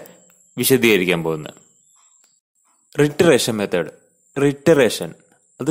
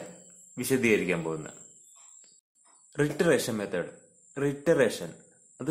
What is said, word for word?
വിശദീകരിക്കാൻ പോകുന്നത്. റിറ്ററേഷൻ മെത്തേഡ്. റിറ്ററേഷൻ അത്